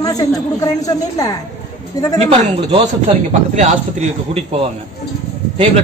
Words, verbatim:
செஞ்சு கொடுக்கறேன்னு சொன்னீல்ல. உங்களுக்கு Joseph sir இங்க பக்கத்துலயே ஆஸ்பத்திரிக்கு கூட்டிட்டு போவாங்க. டேப்லெட்